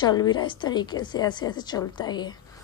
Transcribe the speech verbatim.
चल भी रहा है इस तरीके से, ऐसे ऐसे चलता है ये।